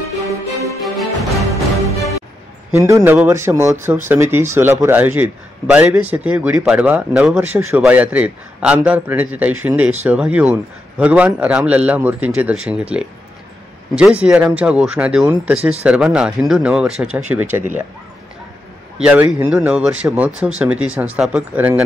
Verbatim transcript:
हिंदू नववर्ष महोत्सव समिती सोलापूर आयोजित बाळेबेस येथे गुढीपाडवा नववर्ष शोभायात्रेत आमदार प्रणितीताई शिंदे सहभागी होऊन भगवान रामलल्ला मूर्तींचे दर्शन घेतले. जय सियारामच्या घोषणा देऊन तसेच सर्वांना हिंदू नववर्षाच्या शुभेच्छा दिल्या. यावेळी हिंदू नववर्ष महोत्सव समिती संस्थापक रंगनाथ